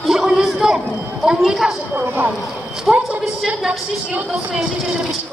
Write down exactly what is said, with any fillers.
że on jest dobry, on nie każe chorowaniu. Po co by zszedł na krzyż i oddał swoje życie, żeby ci